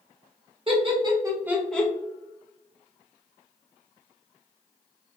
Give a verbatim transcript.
(no speech)